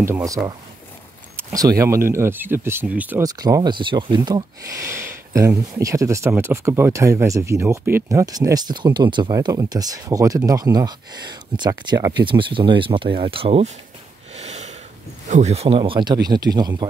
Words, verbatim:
könnte man sagen. So, hier haben wir nun, äh, sieht ein bisschen wüst aus, klar, es ist ja auch Winter. Ähm, ich hatte das damals aufgebaut, teilweise wie ein Hochbeet, ne? Das sind Äste drunter und so weiter und das verrottet nach und nach und sackt hier ab. Jetzt muss wieder neues Material drauf. Oh, hier vorne am Rand habe ich natürlich noch ein paar